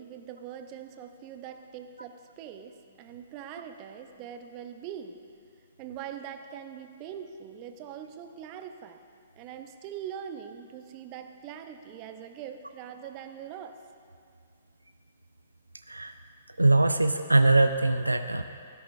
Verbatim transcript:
with the versions of you that takes up space and prioritize their well-being. And while that can be painful, let's also clarify. And I'm still learning to see that clarity as a gift rather than a loss. Loss is another thing that